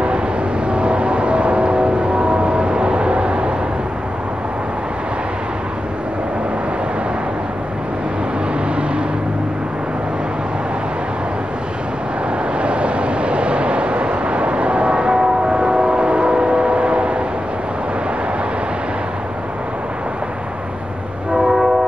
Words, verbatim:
(no speech)